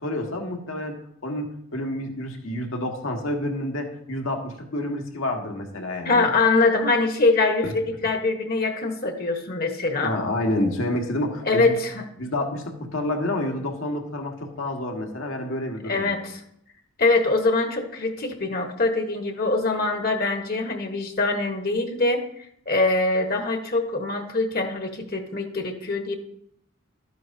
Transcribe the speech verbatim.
soruyorsa muhtemelen onun ölüm riski yüzde doksansa öbürünün de yüzde altmışlık bir ölüm riski vardır mesela yani. Ha, anladım. Hani şeyler, yüzdelikler birbirine yakınsa diyorsun mesela. Ha, aynen. Söylemek istedim o. Evet. yüzde altmışlık kurtarılabilir ama yüzde doksanlık kurtarmak çok daha zor mesela. Yani böyle bir durum. Evet. Evet, o zaman çok kritik bir nokta. Dediğin gibi o zaman da bence hani vicdanen değil de e, daha çok mantıken hareket etmek gerekiyor diye